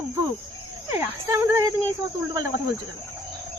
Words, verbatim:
রাস্তার মধ্যে দাঁড়িয়ে তুমি এই সমস্ত উল্টো পাল্টা কথা বলছো কেন?